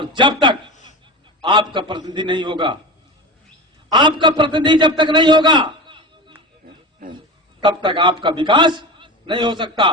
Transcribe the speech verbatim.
जब तक आपका प्रतिनिधि नहीं होगा, आपका प्रतिनिधि जब तक नहीं होगा तब तक आपका विकास नहीं हो सकता।